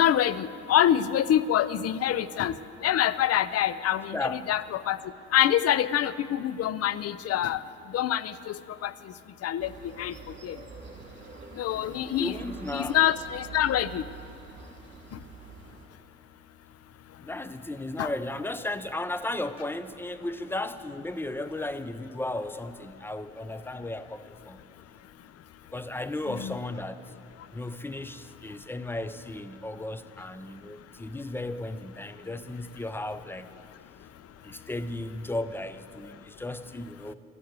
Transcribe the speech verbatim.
not ready. All he's waiting for is inheritance. When my father died, I will Yeah. inherit that property. And these are the kind of people who don't manage uh, don't manage those properties which are left behind for them. So he, he he's Now, not he's not ready. that's the thing. It's not ready. I'm just trying to. I understand your point in, with regards to maybe a regular individual or something. I would understand where you're coming from because I know of someone that you know finished his N Y S C in August and you know till this very point in time he doesn't still have like a steady job that he's doing. It's just still you know